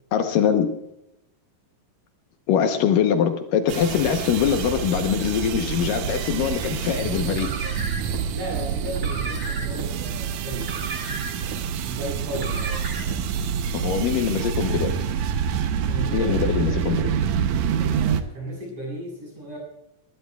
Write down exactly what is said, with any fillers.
ارسنال واستون فيلا برضه. انت تحس ان استون فيلا اتظبطت بعد ما تريزيجيه مش مش عارف، تحس ان هو اللي كان فاقد الفريق. هو مين اللي ماسكهم دلوقتي؟ مين المدرب اللي ماسكهم دلوقتي؟ كان ماسك باريس اسمه ده